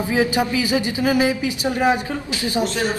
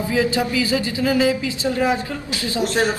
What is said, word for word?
काफी अच्छा पीस है, जितने नए पीस चल रहे हैं आजकल उस हिसाब से